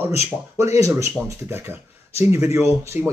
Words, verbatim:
a response. Well, it is a response to Deca. Seen your video, seen what